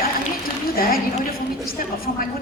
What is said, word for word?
I need to do that in order for me to step up from my own